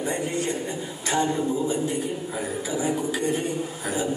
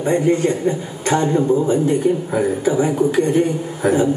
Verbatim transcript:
मैले थाल्नुभयो भनेदेखि तपाईँको के अरे